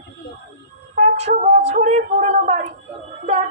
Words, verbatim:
একশো বছরের পুরনো বাড়ি। দেখ